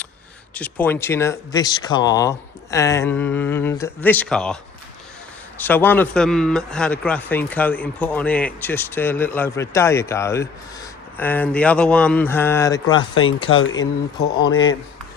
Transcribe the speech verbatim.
just pointing at this car and this car. So one of them had a graphene coating put on it just a little over a day ago, and the other one had a graphene coating put on it